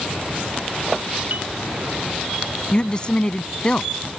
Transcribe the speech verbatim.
You have disseminated filth.